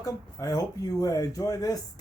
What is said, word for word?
Welcome. I hope you uh, enjoy this.